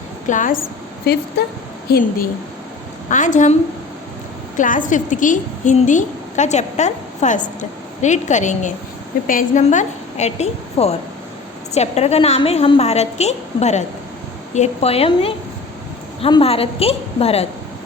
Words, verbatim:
Class fifth Hindi. आज हम class fifth की हिंदी का चैप्टर फर्स्ट रीड करेंगे। Page number eighty four. Chapter का नाम है हम भारत के भरत। ये एक पोयम है, हम भारत के भरत।